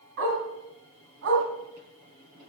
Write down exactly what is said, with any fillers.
(no speech)